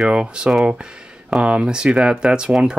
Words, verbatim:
go. So um, I see that that's one problem.